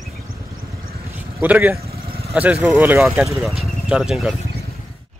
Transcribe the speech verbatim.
उधर गया। अच्छा इसको वो लगा, कैंची लगा, चार्जिंग कर।